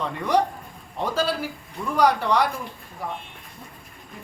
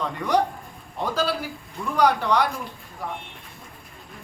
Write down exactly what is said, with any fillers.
నువ్వు అవతల నీ గురువు అంటావా నువ్వు